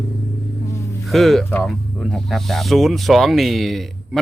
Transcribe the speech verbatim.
คือสองศูนย์หกทับสามศูนย์สองนี่